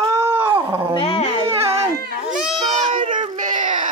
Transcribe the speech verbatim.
Oh, man! man.